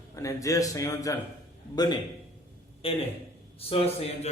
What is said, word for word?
અને જે સંયોજન બને એને સહસંયોજક